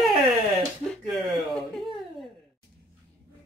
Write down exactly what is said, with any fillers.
Yeah, good girl. Yeah.